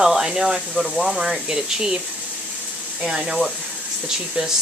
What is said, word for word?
Well, I know I can go to Walmart and get it cheap, and I know what's the cheapest